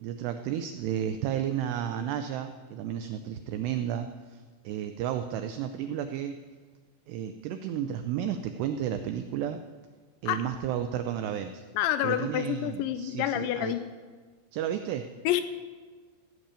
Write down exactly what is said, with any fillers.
de otra actriz, de, está Elena Anaya, que también es una actriz tremenda. Eh, te va a gustar, es una película que eh, creo que mientras menos te cuente de la película, eh, ah. más te va a gustar cuando la veas. No, no te preocupes, tiene... sí, sí, ya sí, la vi, ya la vi. ¿Ya la viste? Sí.